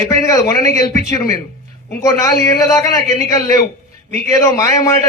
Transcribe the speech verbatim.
అయిపోయింది కదా, మొన్ననే గెలిపించారు మీరు, ఇంకో నాలుగేళ్ల దాకా నాకు ఎన్నికలు లేవు, మీకేదో మాయ మాట